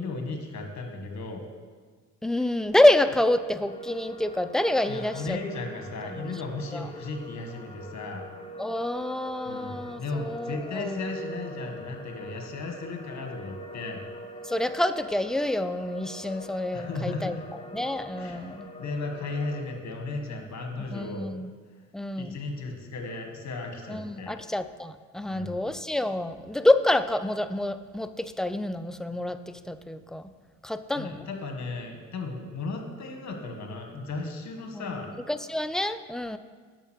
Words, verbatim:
でもにひき買ったんだけど、うーん、誰が買おうって発起人っていうか、誰が言い出しちゃっお姉ちゃんがさ、たんで犬が欲しいしょうか。欲しいって言い始めてさ、うん、ああ、でも絶対世話しそないじゃんってなったけど、いや、世話するからとか言って、う。そりゃ買うときは言うよ。うん、一瞬それ買いたいからね。で、まあ、買い始めて、お姉ちゃん案のうん。う定、ん。う1ん。日ふつかで世話飽きちゃっうん。飽て、きちゃった。あー、どううん、しよう。で、どっからかもども持ってきた犬なの？それもらってきたというか。買ったいや、の？やっぱね、多分もらった犬だったのかな、雑種のさ、昔はね。うん。